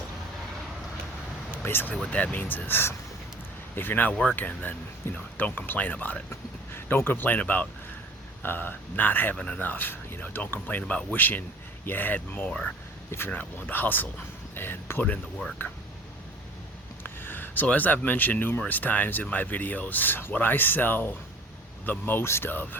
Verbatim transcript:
Basically what that means is, if you're not working, then, you know, don't complain about it. Don't complain about uh, not having enough. You know, don't complain about wishing you had more if you're not willing to hustle and put in the work. So as I've mentioned numerous times in my videos, what I sell the most of